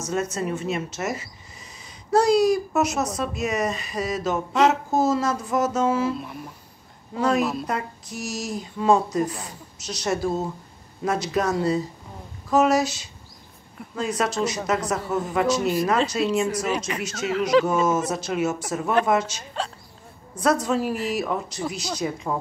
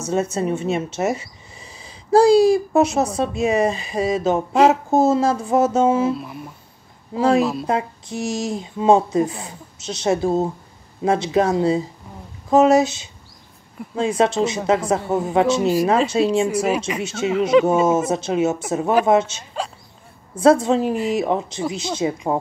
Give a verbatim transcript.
zleceniu w Niemczech. No i poszła sobie do parku nad wodą. No i taki motyw. Przyszedł nadźgany koleś. No i zaczął się tak zachowywać nie inaczej. Niemcy oczywiście już go zaczęli obserwować. Zadzwonili oczywiście po